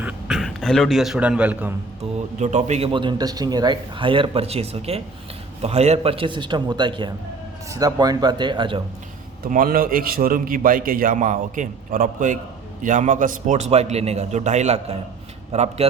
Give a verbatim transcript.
Hello dear student, welcome. तो जो topic है बहुत इंटरेस्टिंग है, राइट? Hire purchase. ओके, तो हायर परचेस सिस्टम होता क्या है, सीधा पॉइंट पे आते हैं, आ जाओ। तो मान लो एक शोरूम की बाइक है यामा, ओके, और आपको एक यामा का स्पोर्ट्स बाइक लेने का जो ढाई लाख का है, और आप क्या